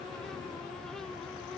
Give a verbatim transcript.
(no speech)